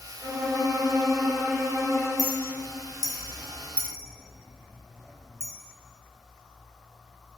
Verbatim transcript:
(no speech)